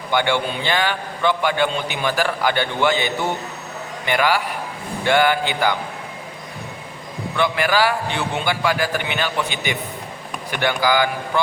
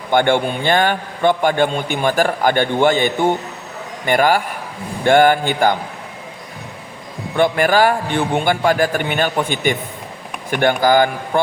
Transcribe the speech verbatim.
Pada umumnya, prop pada multimeter ada dua, yaitu merah dan hitam. Prop merah dihubungkan pada terminal positif, sedangkan prop